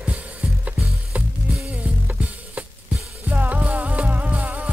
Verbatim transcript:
(no speech)